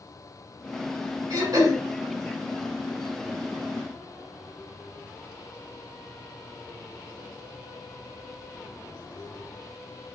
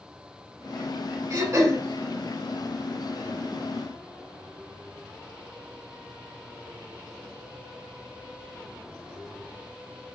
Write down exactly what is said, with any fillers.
(no speech)